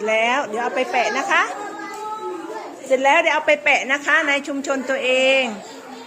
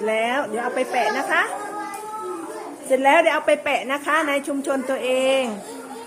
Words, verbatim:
แล้วเดี๋ยวเอาไปแปะนะคะเสร็จแล้วเดี๋ยวเอาไปแปะนะคะในชุมชนตัวเอง